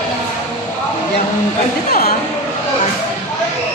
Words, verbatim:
Yang dito ah.